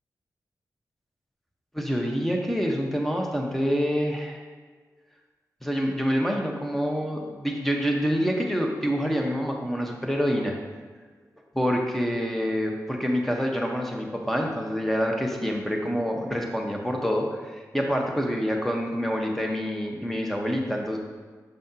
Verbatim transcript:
Pues yo diría que es un tema bastante, o sea, yo, yo me lo imagino como, di- yo, yo, yo diría que yo dibujaría a mi mamá como una superheroína, porque, porque en mi casa yo no conocía a mi papá, entonces ella era la que siempre como respondía por todo, y aparte pues vivía con, con mi abuelita y mi, y mi bisabuelita, entonces